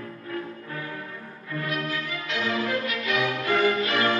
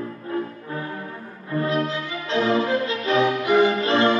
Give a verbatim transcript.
(no speech)